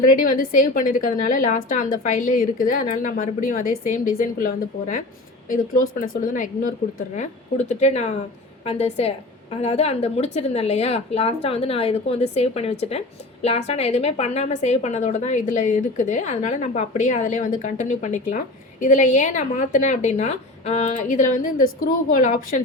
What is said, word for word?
Already வந்து save பண்ணியிருக்கிறதுனால லாஸ்ட்டாக அந்த ஃபைலே இருக்குது. அதனால் நான் மறுபடியும் அதே சேம் டிசைனுக்குள்ளே வந்து போகிறேன். இது க்ளோஸ் பண்ண சொல்லுது, நான் இக்னோர் கொடுத்துட்றேன். கொடுத்துட்டு நான் அந்த சே அதாவது அந்த முடிச்சிருந்தேன் இல்லையா, லாஸ்ட்டாக வந்து நான் இதுக்கும் வந்து சேவ் பண்ணி வச்சுட்டேன். லாஸ்ட்டாக நான் எதுவுமே பண்ணாமல் சேவ் பண்ணதோட தான் இதில் இருக்குது. அதனால் நம்ம அப்படியே அதிலே வந்து கண்டினியூ பண்ணிக்கலாம். இதில் ஏன் நான் மாற்றினேன் அப்படின்னா, இதில் வந்து இந்த ஸ்க்ரூ ஹோல் ஆப்ஷன்